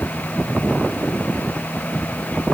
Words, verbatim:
(no speech)